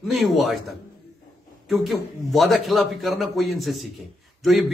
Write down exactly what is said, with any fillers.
नहीं हुआ आज तक, क्योंकि वादा खिलाफी करना कोई इनसे सीखे। जो ये